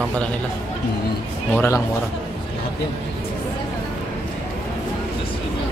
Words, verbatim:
Ang pala nila. Mm-hmm. Mura lang, mura. Lahat yan.